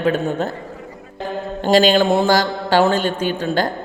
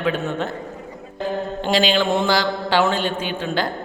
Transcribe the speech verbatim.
പെടുന്നത്. അങ്ങനെ ഞങ്ങൾ മൂന്നാർ ടൗണിലെത്തിയിട്ടുണ്ട്.